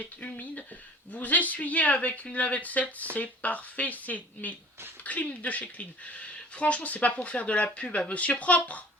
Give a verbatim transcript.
humide, vous essuyez avec une lavette sèche, c'est parfait, c'est mais clean de chez Clean. Franchement, c'est pas pour faire de la pub à Monsieur Propre,